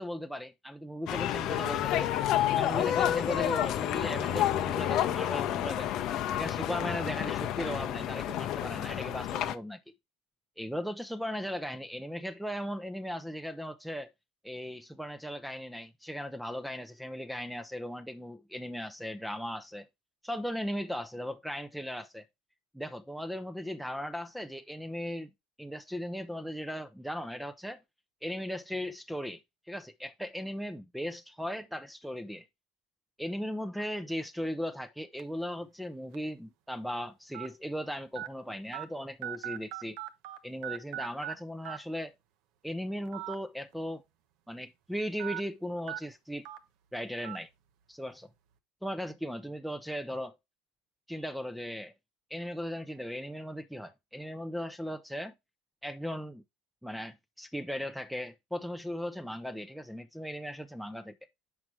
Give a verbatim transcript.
বলতে পারে। আমি তো মুভি থেকে সেন্ড করে সুপারম্যানের দেখানি শক্তির অভাব নাই, তারা একটু মানতে পারে না, এটা কি বাস্তব সম্ভব নাকি? এগুলো তো হচ্ছে সুপার ন্যাচারাল কাহিনী। এনিমের ক্ষেত্রে এমন এনিমে আছে যেখানে হচ্ছে এই সুপার ন্যাচারাল কাহিনী নাই, সেখানে হচ্ছে ভালো কাহিনী আছে, ফ্যামিলি কাহিনী আছে, রোমান্টিক এনিমে আছে, ড্রামা আছে, সব ধরনের এনিমে তো আছে, তারপর ক্রাইম থ্রিলার আছে। দেখো তোমাদের মধ্যে যে ধারণাটা আছে যে এনিমে ইন্ডাস্ট্রিতে নিয়ে তোমাদের যেটা জানো না, এটা হচ্ছে এনিমে ইন্ডাস্ট্রির স্টোরি। ঠিক আছে, একটা এনিমে বেস্ট হয় তার স্টোরি দিয়ে। এনিমের মধ্যে যে স্টোরিগুলো থাকে এগুলো হচ্ছে মুভি বা সিরিজ, এগুলোতে আমি কখনো পাইনি। আমি তো অনেক মুভি সিরিজ দেখছি, এনিমে দেখছি, কিন্তু আমার কাছে মনে হয় আসলে এনিমের মতো এত মানে ক্রিয়েটিভিটি কোনো হচ্ছে স্ক্রিপ্ট রাইটারের নাই। বুঝতে পারছো? তোমার কাছে কি মনে? তুমি তো হচ্ছে ধরো চিন্তা করো যে এনিমের কথা আমি চিন্তা করি, এনিমের মধ্যে কি হয়? এনিমের মধ্যে আসলে হচ্ছে একজন মানে স্ক্রিপ্ট রাইটার থাকে, প্রথমে শুরু হচ্ছে মাঙ্গা দিয়ে। ঠিক আছে, ম্যাক্সিমাম এনিমে আসে হচ্ছে মাঙ্গা থেকে।